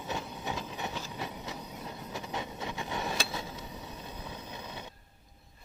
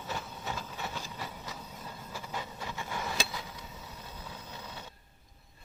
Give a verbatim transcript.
(no speech)